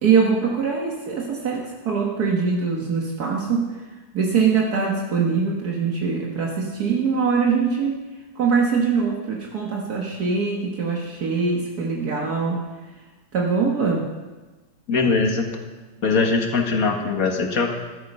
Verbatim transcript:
E eu vou procurar esse- essa série que você falou, Perdidos no Espaço, ver se ainda está disponível pra gente para assistir e uma hora a gente conversa de novo para eu te contar se eu achei, o que que eu achei, se foi legal. Tá bom, Luan? Beleza. Depois a gente continua a conversa. Tchau.